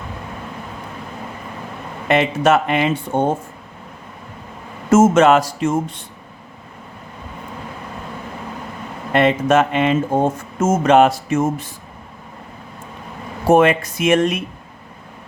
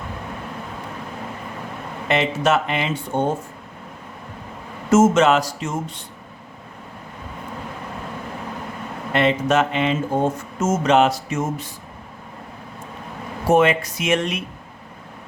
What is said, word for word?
at the ends of two brass tubes at the end of two brass tubes coaxially